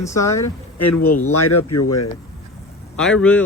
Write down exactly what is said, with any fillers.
inside and will light up your way. I really